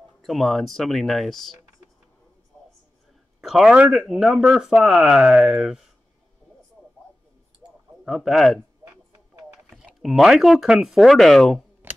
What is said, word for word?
Come on, somebody nice. Card number five. Not bad. Michael Conforto.